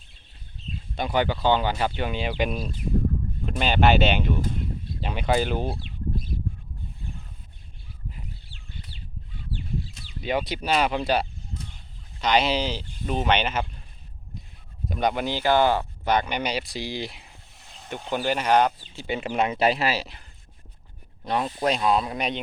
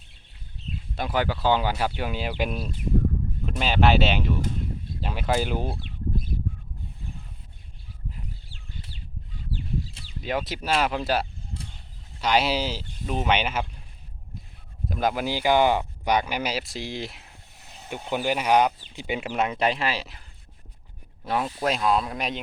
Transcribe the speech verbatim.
ต้องคอยประคองก่อนครับช่วงนี้เป็นคุณแม่ป้ายแดงอยู่ยังไม่ค่อยรู้เดี๋ยวคลิปหน้าผมจะถ่ายให้ดูใหม่นะครับสำหรับวันนี้ก็ฝากแม่แม่ เอฟ ซี ทุกคนด้วยนะครับที่เป็นกำลังใจให้น้องกล้วยหอมกับแม่ยิง